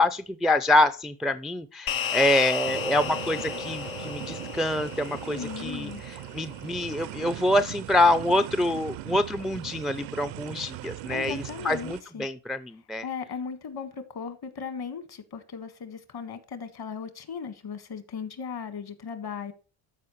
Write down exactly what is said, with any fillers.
acho que viajar, assim, pra mim, é é uma coisa que que me descansa, é uma coisa que me me eu eu vou, assim, pra um outro um outro mundinho ali por alguns dias, né, e isso faz muito Exatamente. bem pra mim, né. É, é muito bom para o corpo e pra mente, porque você desconecta daquela rotina que você tem diário de trabalho.